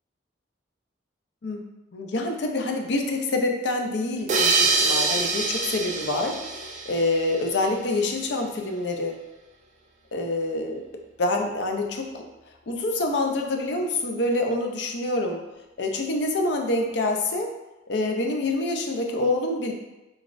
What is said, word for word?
Hımm. Yani, tabii, hani, bir tek sebepten değil büyük ihtimal. Hani, birçok sebebi var. Eee, özellikle Yeşilçam filmleri. Eee, ben, hani, çok uzun zamandır da biliyor musun, böyle, onu düşünüyorum. Eee, çünkü ne zaman denk gelse, eee, benim yirmi yaşındaki oğlum bi